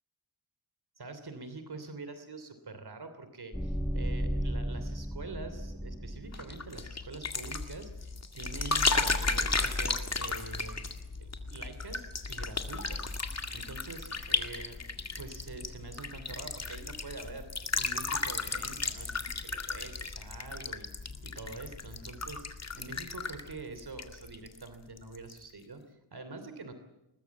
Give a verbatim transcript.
Sabes que en México eso hubiera sido súper raro porque eh, la- las escuelas, específicamente las escuelas públicas, tienen que ser eh, laicas y gratuitas. Entonces, eh, pues se, se me hace un tanto raro porque ahí no puede haber ningún tipo de creencia, ¿no? Que le reces a algo y, y todo esto. Entonces, en México creo que eso, eso directamente no hubiera sucedido. Además de que no